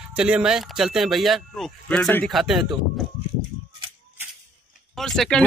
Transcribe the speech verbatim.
चलिए मैं चलते हैं भैया, एक्शन दिखाते हैं तो। और सेकंड